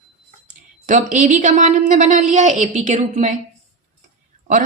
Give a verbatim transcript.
तो अब A B का मान हमने बना लिया है ए पी के रूप में, और